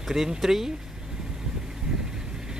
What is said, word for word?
green tree